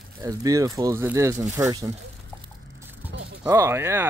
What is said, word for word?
as beautiful as it is in person. Oh yeah.